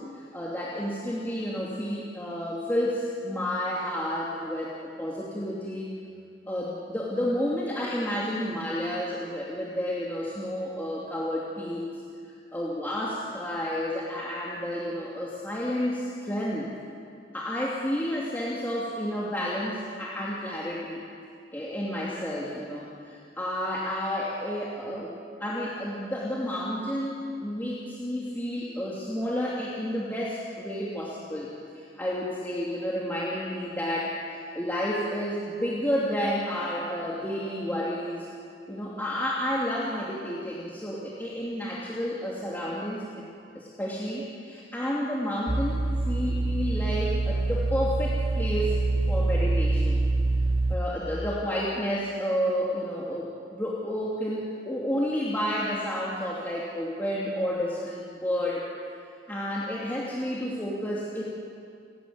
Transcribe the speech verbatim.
uh, that instantly, you know, feel, uh, fills my heart with positivity. Uh, the, the moment I imagine Himalayas with, with their, you know, snow uh, covered peaks, uh, vast skies, and, uh, you know, a silent strength, I I feel a sense of inner balance a- and clarity i- in myself. You know, I, I, eh, uh, I mean, uh, the, the mountain makes me feel uh, smaller in, in the best way possible. I would say, you know, reminding me that life is bigger than our uh, daily worries. You know, I, I I love meditating, so i- i- in natural uh, surroundings, e- especially, and the mountain feel, feel like uh, the perfect place for meditation. Uh, the, the quietness, uh, you know, uh, broken o- only by the sounds of like a wind or distant bird, and it helps me to focus. It